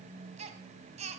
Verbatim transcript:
(no speech)